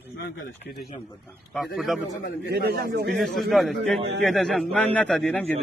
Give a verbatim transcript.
Ben kardeş gedeceğim buradan. Bak burada bu. Gedeceğim yok. Bilirsiniz kardeş. Gedeceğim. Ben net deyirəm gedeceğim.